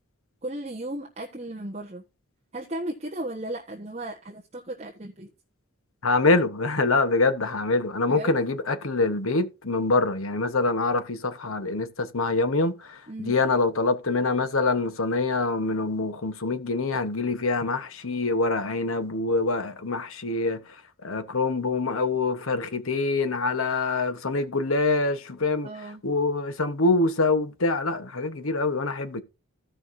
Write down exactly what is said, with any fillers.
كل يوم اكل من بره. هل تعمل كده ولا لا، اللي هو هتفتقد اكل البيت؟ هعمله. لا بجد هعمله. انا ممكن بجد. اجيب اكل البيت من بره، يعني مثلا اعرف في صفحه على الانستا اسمها يوم يوم. مم. دي انا لو طلبت منها مثلا صينيه من ام خمسمية جنيه هتجيلي فيها محشي ورق عنب ومحشي آه، كرومب وم- او فرختين على صينيه جلاش، فاهم؟ اه. وسمبوسه وبتاع، لا حاجات كتير قوي وانا احب.